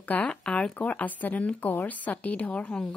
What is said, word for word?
का आर्কৰ আচ্ছাদন কৰ ছাতিধৰ সংগ